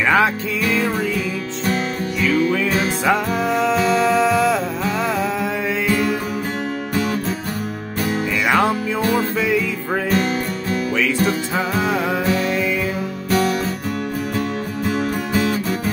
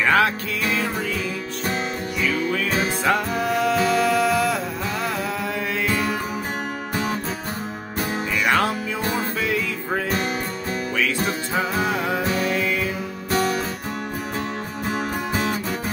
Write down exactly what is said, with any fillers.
I can't reach you inside, and I'm your favorite waste of time.